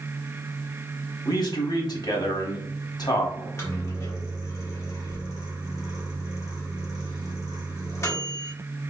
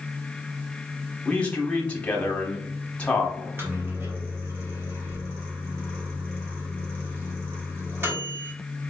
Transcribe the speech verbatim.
We used to read together and talk.